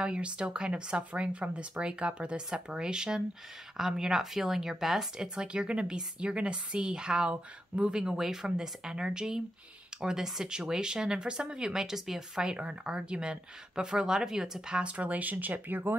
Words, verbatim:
you're still kind of suffering from this breakup or this separation. Um, you're not feeling your best. It's like you're going to be, you're going to see how moving away from this energy or this situation, and for some of you, it might just be a fight or an argument, but for a lot of you, it's a past relationship. You're going